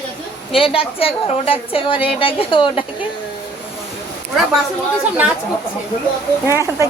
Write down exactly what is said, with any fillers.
এ ডাকছে একবার, ও ডাকছে একবার, এ ডাকে ও ডাকে, ওরা বাসের মধ্যে সব নাচ করছে। হ্যাঁ, তাই